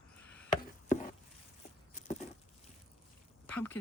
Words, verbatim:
팜킨